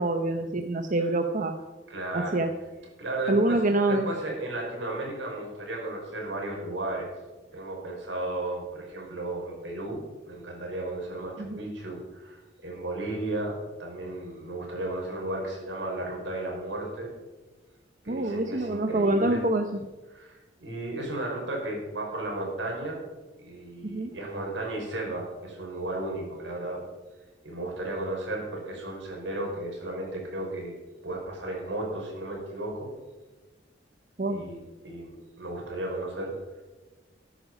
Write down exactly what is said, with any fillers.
obvio, decir, no sé, Europa, Asia. Alguno que no. después eh, en Latinoamérica me gustaría conocer varios lugares. Tengo pensado, por ejemplo, en Perú, me encantaría conocer Machu Picchu. En Bolivia también me gustaría conocer un lugar que se llama la Ruta de la Muerte, que Uh, dicen que eso no es conozco, contame un increíble. poco de eso. Y es una ruta que va por la montaña y, y Ujú. es montaña y selva. Es un lugar único, la verdad. Y me gustaría conocer porque es un sendero que solamente creo que puedes pasar en moto, si no me equivoco. Wow. Y, y me gustaría conocer.